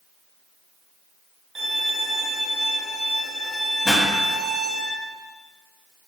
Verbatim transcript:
(no speech)